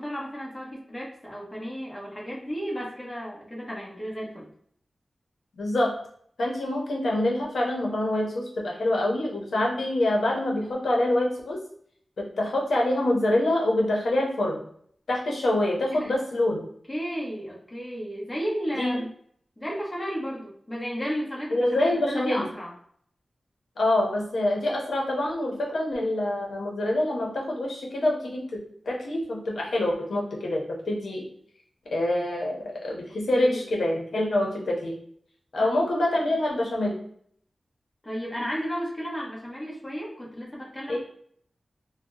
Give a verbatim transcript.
طلع مثلا سواء في ستريبس او بانيه او الحاجات دي، بس كده كده تمام كده زي الفل. بالضبط، فأنتِ ممكن تعملي لها فعلًا مكرونة white sauce بتبقى حلوة أوي، وساعات بي بعد ما بيحطّوا عليها الwhite sauce بتحطّي عليها موتزاريلا وبتدخّليها الفرن تحت الشواية إيه تاخد ده؟ بس لون. أوكي، أوكي، زي ال دي زي البشاميل برضه، بس يعني زي صينية هي زي البشاميل بس إنما دي البشاميل. أسرع. آه، بس دي أسرع طبعًا، والفكرة إن ال الموتزاريلا لمّا بتاخد وِش كده وتيجي ت تاكلي فبتبقى حلوة بتمُط كده، فبتدّي آآ بتحسّيها rich كده يعني حلوة وأنتِ بتاكليها، أو ممكن بقى تعملي لها البشاميل. طيب أنا عندي بقى مشكلة مع البشاميل شوية، كنت لسه باتكلم إيه